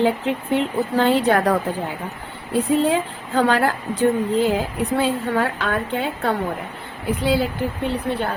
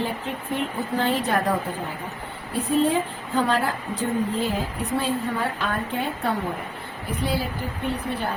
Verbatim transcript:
Electric field उतना ही ज़्यादा होता जाएगा। इसीलिए हमारा जो ये है इसमें हमारा आर क्या है, कम हो रहा है, इसलिए इलेक्ट्रिक फील्ड इसमें ज़्यादा